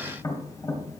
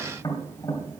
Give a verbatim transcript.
(no speech)